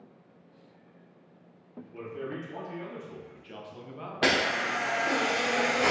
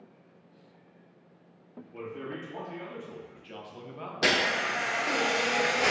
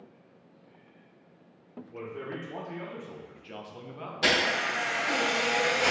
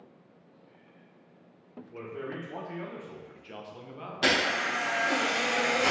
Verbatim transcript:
What if there be twenty other soldiers jostling about?